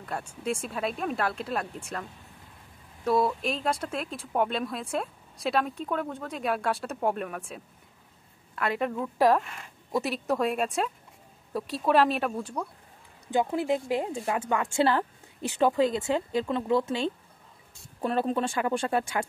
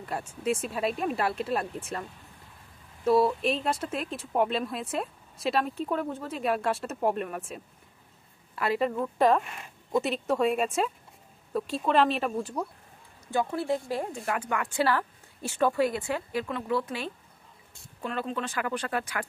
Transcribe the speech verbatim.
গাছ, দেশি ভ্যারাইটি, আমি ডাল কেটে লাগিয়েছিলাম। তো এই গাছটাতে কিছু প্রবলেম হয়েছে, সেটা আমি কি করে বুঝবো যে গাছটাতে প্রবলেম আছে, আর এটার রুটটা অতিরিক্ত হয়ে গেছে। তো কি করে আমি এটা বুঝবো? যখনই দেখবে যে গাছ বাড়ছে না, স্টপ হয়ে গেছে, এর কোনো গ্রোথ নেই, কোনো রকম কোনো শাখা পোশাকা ছাড়